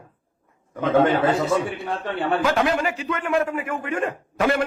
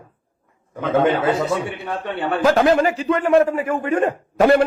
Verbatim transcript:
તમે મને કીધું એટલે મારે તમને કેવું પડ્યું ને. તમે